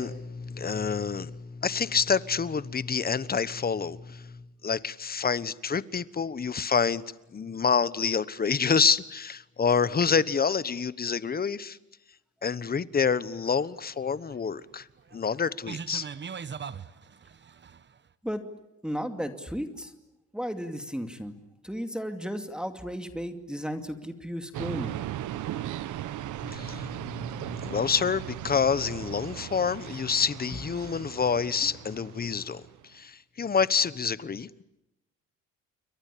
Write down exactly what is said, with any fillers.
Uh, I think step two would be the anti-follow. Like find three people you find mildly outrageous or whose ideology you disagree with and read their long form work, not their tweets. Życzymy miłej zabawy. But not that tweets? Why the distinction? Tweets are just outrage bait designed to keep you scrolling. Well, sir, because in long form you see the human voice and the wisdom. You might still disagree,